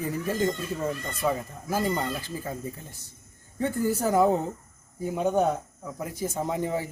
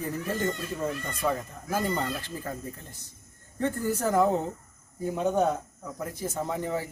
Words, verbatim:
ನಿಮಗೆಲ್ಲರಿಗೂ ಪ್ರೀತಿಪೂರ್ವಕ ಸ್ವಾಗತ. ನಾನು ನಿಮ್ಮ ಲಕ್ಷ್ಮೀಕಾಂತ್ ಬಿ ಕಲೇಶ್. ಇವತ್ತಿನ ದಿವಸ ನಾವು ಈ ಮರದ ಪರಿಚಯ ಸಾಮಾನ್ಯವಾಗಿ